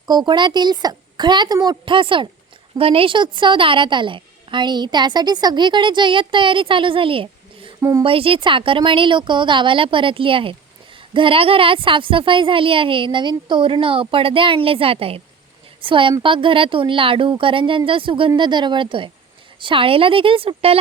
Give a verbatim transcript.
कोकणातील सगळ्यात मोठा सण गणेशोत्सव दारात आला आहे आणि त्यासाठी सगळीकडे जय्यत तयारी चालू झाली आहे. मुंबईची चाकरमानी लोक गावाला परतली आहेत. घराघरात साफसफाई झाली आहे. नवीन तोरणं पडदे आणले जात आहेत. स्वयंपाकघरातून लाडू करंज्यांचा सुगंध दरवळतोय. शाळेला देखील सुट्ट्या